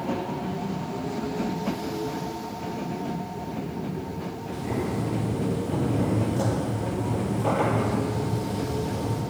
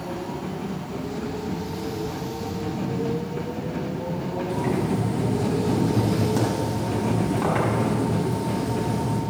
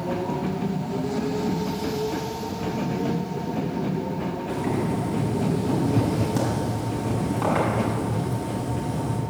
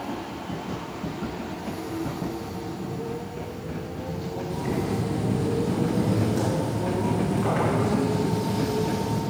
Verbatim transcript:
(no speech)